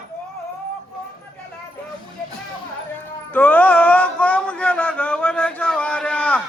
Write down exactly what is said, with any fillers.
तो कोम गेला गवऱ्याच्या वाऱ्या.